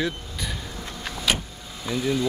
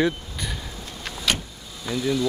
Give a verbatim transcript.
Engine